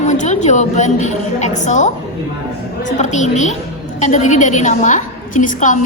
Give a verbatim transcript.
Muncul jawaban di Excel seperti ini, yang terdiri dari nama, jenis kelamin,